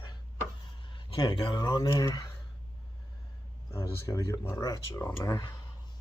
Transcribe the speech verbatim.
Okay, I got it on there. I just got to get my ratchet on there.